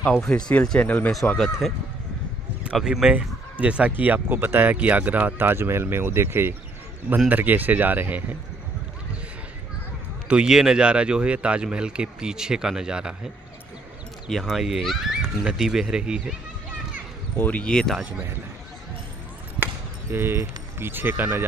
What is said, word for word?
Official channel में स्वागत है। अभी मैं जैसा कि आपको बताया कि आगरा ताजमहल में वो देखे बंदर कैसे जा रहे हैं, तो ये नज़ारा जो है ताजमहल के पीछे का नज़ारा है। यहाँ ये एक नदी बह रही है और ये ताजमहल है, ये पीछे का नज़ारा।